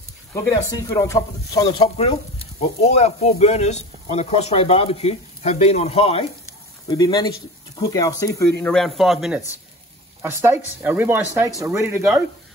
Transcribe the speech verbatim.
Look at our seafood on top of the, on the top grill. Well, all our four burners on the Crossray barbecue have been on high. We've been managed to cook our seafood in around five minutes. Our steaks, our ribeye steaks are ready to go.